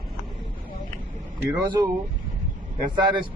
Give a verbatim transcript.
ఈరోజు ఎస్ఆర్ఎస్